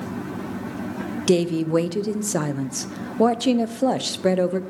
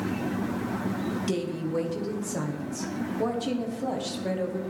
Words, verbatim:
Davy waited in silence, watching a flush spread over